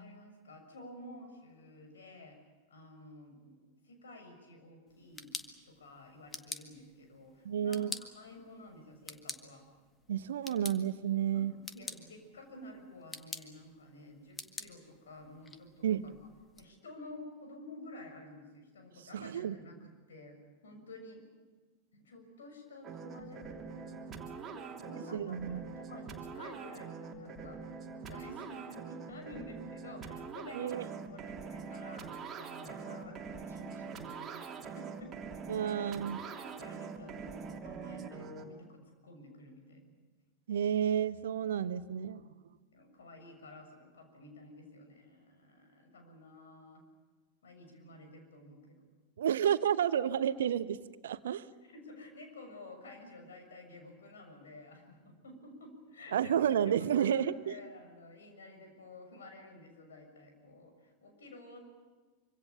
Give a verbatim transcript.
ありますか、長毛種であの世界一大きいとか言われてるんですけど、なんか最高なんですよ、性格は。え、そうなんですね。でっかくなる子はね、なんかね、じゅっキロとか、もうちょっととか、人の子供ぐらいあるんですよ。人の子って赤ちゃんじゃなくって、本当にちょっとしたおばあちゃんですよね。へえ、そうなんですね。可愛いからすぐ飼ってみたいんですよね。多分な、毎日踏まれてると思うけど。踏まれてるんですか？猫の飼い主は大体下僕なので、あ、そうなんですね。あの言いなりでこう踏まれるんですよ、大体こう起きろ